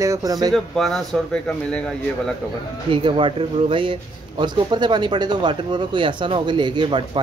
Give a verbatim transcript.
सिर्फ बारह सौ रुपए का मिलेगा ये वाला कवर। ठीक है, वाटर प्रूफ है ये। और उसके ऊपर से पानी पड़े तो वाटर प्रूफ, कोई ऐसा ना हो कि लेके